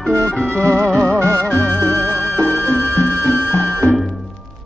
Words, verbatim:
tocar.